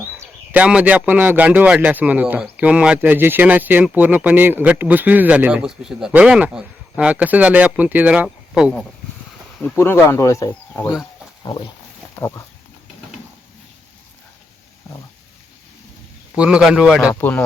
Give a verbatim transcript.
त्यामध्ये आपण गांडूळ वाढले असं म्हणत होता किंवा जे शेण शेण पूर्णपणे घट भुसभुशीत झालेलं आहे, बरोबर ना? कसं झालंय आपण ते जरा पाहू. पूर्ण गांडूळ आहे साहेब, पूर्ण गांडूळ वाढला पूर्ण.